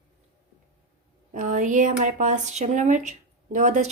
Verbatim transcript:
ये हमारे पास शिमला मिर्च दो अदद